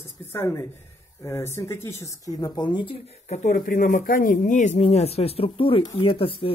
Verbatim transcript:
специальный э, синтетический наполнитель, который при намокании не изменяет своей структуры, и это